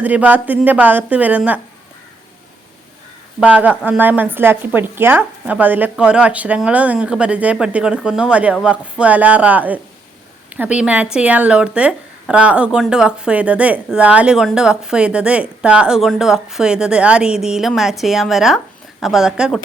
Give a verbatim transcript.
ദ്രിഭാഗത്തിൻ്റെ ഭാഗത്ത് വരുന്ന ഭാഗം നന്നായി മനസ്സിലാക്കി പഠിക്കുക. അപ്പോൾ അതിലൊക്കെ ഓരോ അക്ഷരങ്ങൾ നിങ്ങൾക്ക് പരിചയപ്പെടുത്തി കൊടുക്കുന്നു. വലിയ വഖഫ് അല റാ. അപ്പോൾ ഈ മാച്ച് ചെയ്യാനുള്ളടത്ത് റാ കൊണ്ട് വഖഫ് ചെയ്തത്, ദാല് കൊണ്ട് വഖഫ് ചെയ്തത്, താ കൊണ്ട് വഖഫ് ചെയ്തത്, ആ രീതിയിലും മാച്ച് ചെയ്യാൻ വരാം. അപ്പോൾ അതൊക്കെ